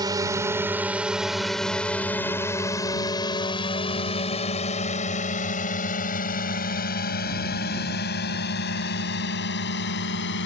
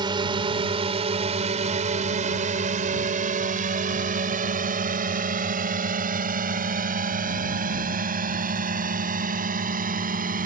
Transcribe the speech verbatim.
(no speech)